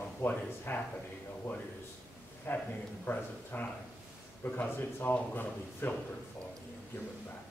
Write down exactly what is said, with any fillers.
what is happening or what is happening in the present time, because it's all going to be filtered for me and given back.